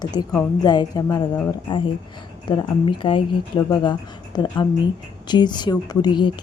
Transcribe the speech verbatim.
तर ते खाऊन जायच्या मार्गावर आहे. तर आम्ही काय घेतलं बघा, तर आम्ही चीज शेवपुरी घेतली.